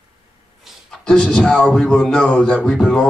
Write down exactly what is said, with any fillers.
This is how we will know that we belong